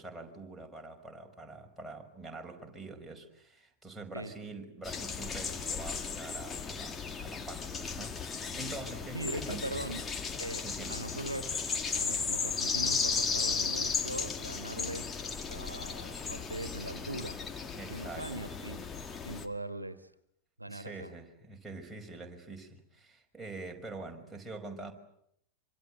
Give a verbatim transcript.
usar la altura para, para, para, para ganar los partidos y eso. Entonces Brasil, Brasil siempre va a jugar a, a, a la par, ¿no? Entonces, ¿qué es lo que Exacto. Sí, sí, es que es difícil, es difícil. Eh, pero bueno, te sigo contando.